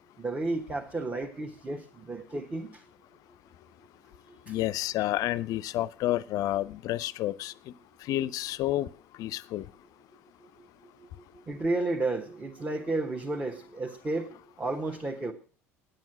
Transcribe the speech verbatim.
The way he captured light is just breathtaking. Yes, uh, and the softer uh, brushstrokes. It feels so peaceful. It really does. It's like a visual es- escape, almost like a